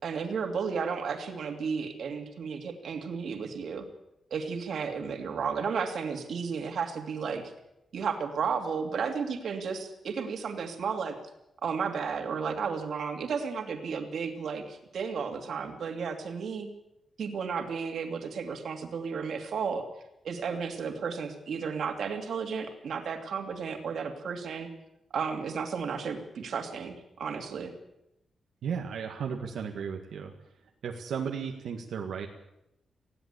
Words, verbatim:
And if you're a bully, I don't actually wanna be in communicate in community with you if you can't admit you're wrong. And I'm not saying it's easy and it has to be like you have to grovel, but I think you can just it can be something small like, "Oh, my bad," or like, "I was wrong." It doesn't have to be a big, like, thing all the time. But yeah, to me, people not being able to take responsibility or admit fault is evidence that a person's either not that intelligent, not that competent, or that a person um, is not someone I should be trusting, honestly. Yeah, I one hundred percent agree with you. If somebody thinks they're right